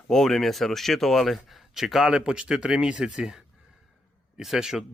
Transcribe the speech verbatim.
Вовремя розчитували, чекали почти три місяці. І все, що